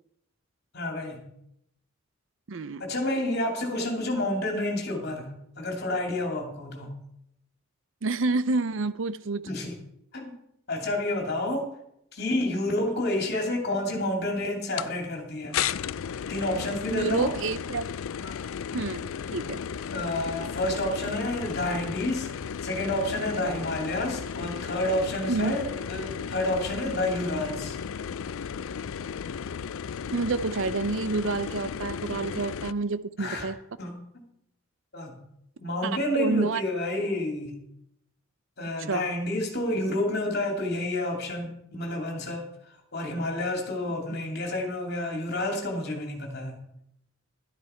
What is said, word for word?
हाँ भाई। हम्म। अच्छा मैं ये आपसे क्वेश्चन पूछूं माउंटेन रेंज के ऊपर, अगर थोड़ा आइडिया हो आपको तो। पूछ पूछ। अच्छा अब ये बताओ कि यूरोप को एशिया से कौन सी माउंटेन रेंज सेपरेट करती है? तीन ऑप्शंस भी देता यूरोप हूँ। एशिया। हम्म। ठीक है। फर्स्ट ऑप्शन है द एंडीज, सेकंड ऑप्शन है द हिमालयस, और थर्ड ऑप्शन है हम्म। थर्ड ऑप्शन है द यूराल्स। मुझे कुछ आइडिया नहीं है, यूराल क्या होता है, कुराल क्या होता है, मुझे कुछ नहीं पता इसका। आप माउंटेन रेंज कौन दो। होती है भाई। द अच्छा। एंडीज तो यूरोप में होता है, तो यही है ऑप्शन, मतलब आंसर। और हिमालयस तो अपने इंडिया साइड में हो गया, यूराल्स का मुझे भी नहीं पता है।